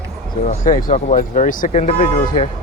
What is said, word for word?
So okay, you talk about very sick individuals here.